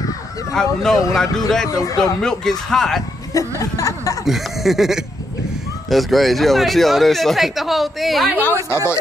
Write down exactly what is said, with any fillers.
I, no, when I do that, the, the milk gets hot. That's great. She over, she over there. So take the whole thing. Right, I thought.